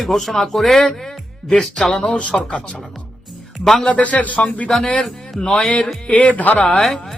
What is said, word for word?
ঘোষণা করে দেশ চালানো, সরকার চালানো। বাংলাদেশের সংবিধানের নয়ের এ ধারায়